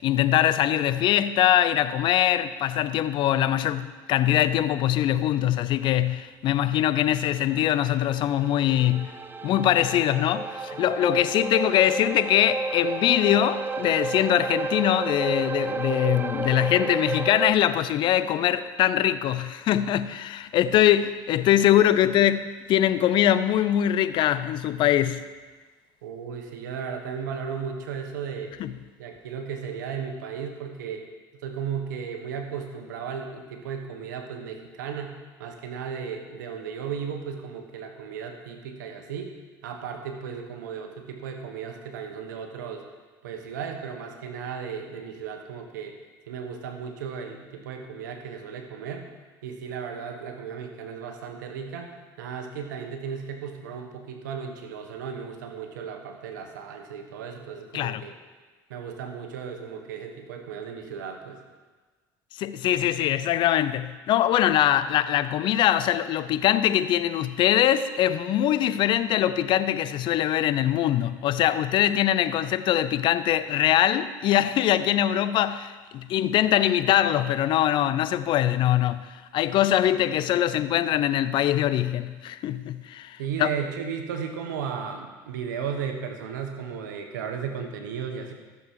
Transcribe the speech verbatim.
intentar salir de fiesta, ir a comer, pasar tiempo, la mayor cantidad de tiempo posible juntos. Así que me imagino que en ese sentido nosotros somos muy, muy parecidos, ¿no? Lo, lo que sí tengo que decirte que envidio, de, siendo argentino, de, de, de, de la gente mexicana, es la posibilidad de comer tan rico. estoy, estoy seguro que ustedes tienen comida muy, muy rica en su país. Uy, sí, yo la verdad también valoro mucho eso de, de aquí lo que sería de mi país, porque estoy como que muy acostumbrado al tipo de comida pues mexicana, más que nada de, de donde yo vivo, pues como que la comida típica y así, aparte pues como de otro tipo de comidas que también son de otros pues ciudades, pero más que nada de, de mi ciudad, como que sí me gusta mucho el tipo de comida que se suele comer. Y sí, la verdad, la comida mexicana es bastante rica. Nada más que también te tienes que acostumbrar un poquito a lo enchiloso, ¿no? A mí me gusta mucho la parte de la salsa y todo eso. Entonces, claro. Me gusta mucho como que ese tipo de comidas de mi ciudad, pues. Sí, sí, sí, sí, exactamente. No, bueno, la, la, la comida, o sea, lo, lo picante que tienen ustedes es muy diferente a lo picante que se suele ver en el mundo. O sea, ustedes tienen el concepto de picante real y, y aquí en Europa intentan imitarlos, pero no, no, no se puede, no, no. Hay cosas, viste, que solo se encuentran en el país de origen. Sí, de hecho he visto así como a videos de personas como de creadores de contenidos y así,